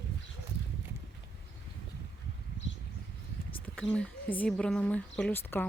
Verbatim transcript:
з такими зібраними пелюстками.